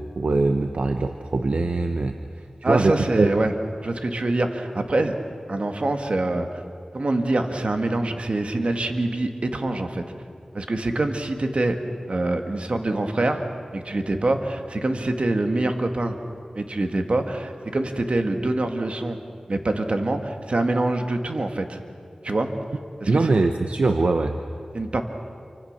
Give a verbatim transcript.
pour euh, me parler de leurs problèmes. Tu vois, Ah, ça, avec... c'est. Ouais, je vois ce que tu veux dire. Après, un enfant, c'est. euh, Comment te dire? C'est un mélange, c'est c'est une alchimie bi- étrange en fait. Parce que c'est comme si tu étais une sorte de grand frère, mais que tu l'étais pas. C'est comme si c'était le meilleur copain, mais tu l'étais pas. C'est comme si tu étais le donneur de leçons, mais pas totalement. C'est un mélange de tout en fait. Tu vois? Parce que Non, c'est mais c'est sûr, ouais, ouais. c'est une part.